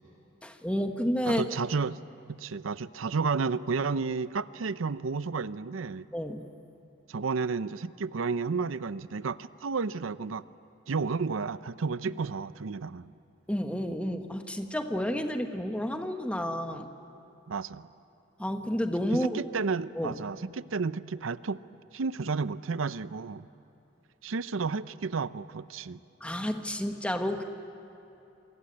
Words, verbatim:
어, 나도 근데, 자주, 그치, 나도 자주 가는 고양이 카페 겸 보호소가 있는데, 어, 저번에는 이제 새끼 고양이 한 마리가 이제 내가 캣타워인 줄 알고 막 기어오는 거야. 발톱을 찍고서 등에다가. 응, 응, 응. 아, 진짜 고양이들이 그런 걸 하는구나. 맞아. 아, 근데 특히 너무, 새끼 때는, 어, 맞아. 새끼 때는 특히 발톱 힘 조절을 못 해가지고 실수로 핥히기도 하고 그렇지. 아, 진짜로?